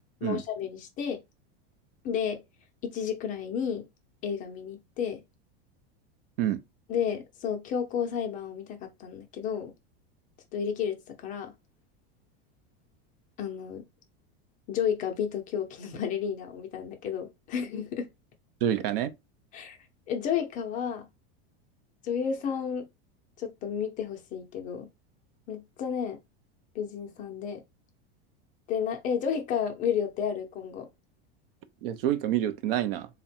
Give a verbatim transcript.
まあ、おしゃべりして、うん、でいちじくらいに映画見に行って、うん、でそう強行裁判を見たかったんだけどちょっと売り切れてたからあのジョイカ美と狂気のバレリーナを見たんだけどジョイカねジョイカは女優さんちょっと見てほしいけどめっちゃね美人さんででなえジョイカ見る予定ある今後？いやジョイカ見る予定ないな。